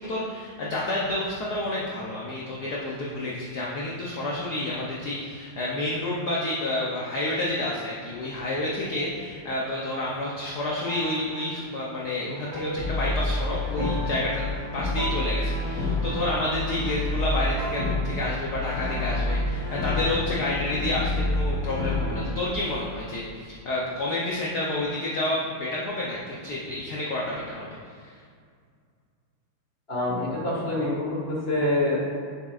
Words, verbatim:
তোর যাতায়াত ব্যবস্থাটাও অনেক ভালো। আমি তোকে এটা বলতে ভুলে গেছি যে আমরা কিন্তু সরাসরি আমাদের যে মেইন রোড বা যে হাইওয়েটা যেটা আছে আর কি, ওই হাইওয়ে থেকে আহ, ধর আমরা হচ্ছে সরাসরি ওই ওই আহ, মানে ওখান থেকে হচ্ছে একটা বাইপাস সড়ক ওই জায়গাটার পাশ দিয়েই চলে গেছে। তো ধর আমাদের যে গেটগুলো বাইরে থেকে থেকে আসবে বা ঢাকা থেকে আসবে, আহ, তাদেরও হচ্ছে গাড়ি টাড়ি দিয়ে আসতে কোনো প্রবলেম হবে না। তো তোর কি মনে হয় যে কমিউনিটি সেন্টার বা ওইদিকে যাওয়া বেটার হবে নাকি হচ্ছে এইখানে করাটা বেটার হবে? আম, এটা তো আসলে নির্ভর করতেছে